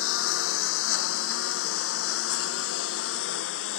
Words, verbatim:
(no speech)